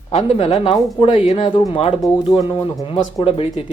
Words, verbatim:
ಅಂದಮೇಲೆ ನಾವು ಕೂಡ ಏನಾದರೂ ಮಾಡಬಹುದು ಅನ್ನೋ ಒಂದು ಹುಮ್ಮಸ್ ಕೂಡ ಬೆಳಿತೈತಿ.